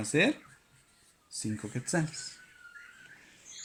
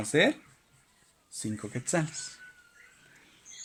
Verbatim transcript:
hacer cinco quetzales.